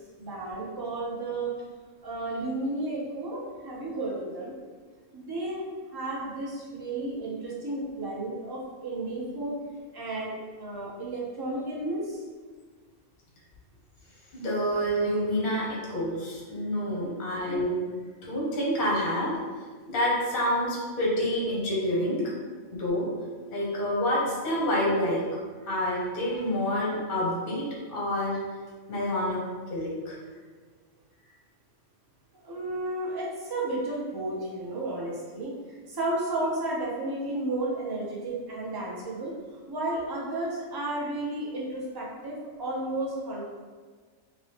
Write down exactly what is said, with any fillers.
band called the uh, Lumini Echo. Have you heard of them? They have this really interesting blend of indie folk and uh, electronic elements. The Lumina Echoes. No, I don't think I have. That sounds pretty intriguing, though. Like, uh, what's their vibe like? Are they more upbeat or melancholic? Um, it's a bit of both, you know, honestly. Some songs are definitely more energetic and danceable, while others are really introspective, almost haunting.